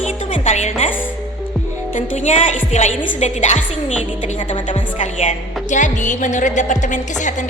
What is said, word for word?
itu mental illness? Tentunya istilah ini sudah tidak asing nih di telinga teman-teman sekalian. Jadi, menurut Departemen Kesehatan